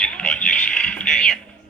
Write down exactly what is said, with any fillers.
Project. Okay. Yes.